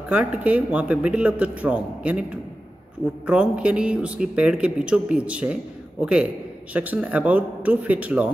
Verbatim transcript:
काट के वहाँ पे मिडिल ऑफ द ट्रंक यानी ट्रंक यानी उसकी पेड़ के बीचों बीच है, okay, section about to feet long